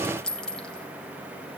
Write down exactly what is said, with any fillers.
(no speech)